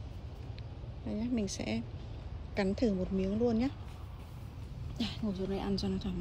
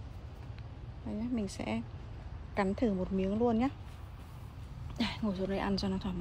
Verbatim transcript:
Đây nhá, mình sẽ cắn thử một miếng luôn nhá. Ngồi xuống đây ăn cho nó thoải mái.